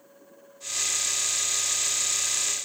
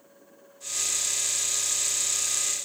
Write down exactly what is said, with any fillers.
(no speech)